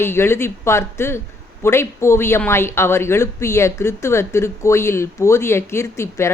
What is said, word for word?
எழுதி பார்த்து புடைப்போவியமாய் அவர் எழுப்பிய கிறித்துவ திருக்கோயில் போதிய கீர்த்தி பெற